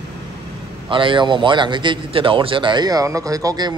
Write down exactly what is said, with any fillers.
Ở đây mỗi lần cái chế độ sẽ để nó có cái